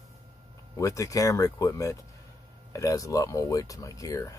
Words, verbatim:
with the camera equipment, it adds a lot more weight to my gear.